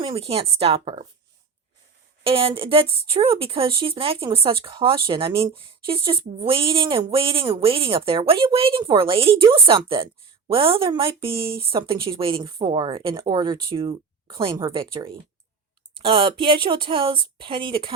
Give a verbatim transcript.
mean we can't stop her. And that's true because she's been acting with such caution. I mean, she's just waiting and waiting and waiting up there. What are you waiting for, lady? Do something. Well, there might be something she's waiting for in order to claim her victory. Uh, Pietro tells Penny to